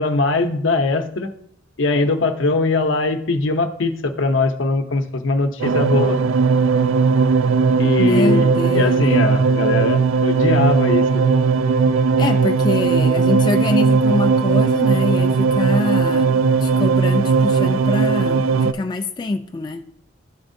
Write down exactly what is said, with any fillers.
mais da extra, e ainda o patrão ia lá e pedia uma pizza para nós, falando como se fosse uma notícia boa. Meu E, e assim, a Deus. galera odiava isso. É, porque a gente se organiza pra uma coisa, né? E aí fica te cobrando, te puxando pra ficar mais tempo, né?